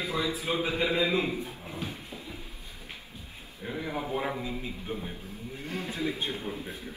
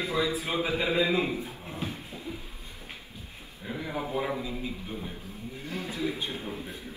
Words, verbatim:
proiecților pe termen lung. Eu nu elaboram nimic, domnule. Nu înțeleg ce vorbesc.